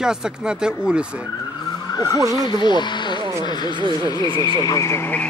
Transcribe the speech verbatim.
Участок на этой улице. Ухоженный двор.